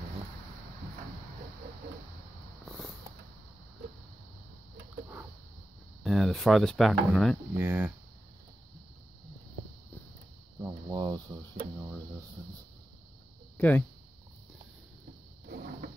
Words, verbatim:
Yeah, the farthest back one, right? Yeah. Going low, so it should be no resistance. Okay.